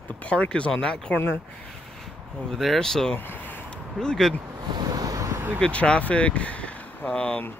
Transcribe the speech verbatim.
The park is on that corner over there, so really good, really good traffic. Um,